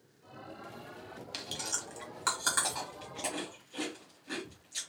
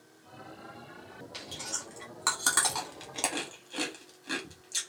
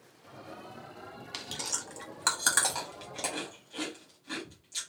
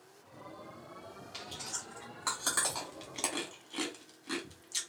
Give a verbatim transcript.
(no speech)